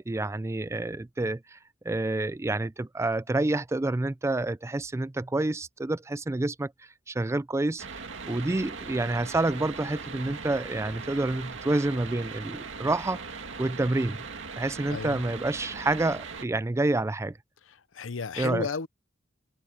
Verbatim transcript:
يعني آآ ت آآ يعني تبقى تريّح، تقدر إن أنت تحس إن أنت كويس، تقدر تحس إن جسمك شغّال كويس، ودي يعني هتساعدك برضه حتّة إن أنت يعني تقدر إن أنت توازن ما بين الراحة والتمرين، بحيث إن أنت أيوه. ما يبقاش حاجة يعني جاية على حاجة، هي إيه حلوة رأيك؟ أوي